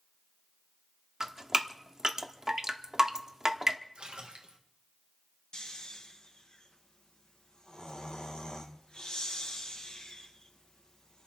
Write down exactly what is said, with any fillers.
(no speech)